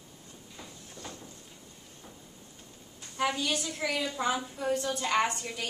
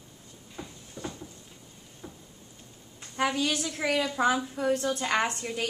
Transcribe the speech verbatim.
Have you used a creative prompt proposal to ask your date